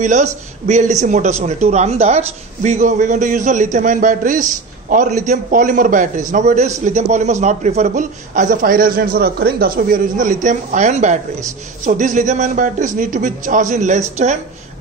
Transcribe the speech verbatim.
wheelers B L D C motors only. To run that, we go we're going to use the lithium ion batteries or lithium polymer batteries. Nowadays lithium polymer is not preferable as the fire accidents are occurring. That's why we are using the lithium ion batteries. So these lithium ion batteries need to be charged in less time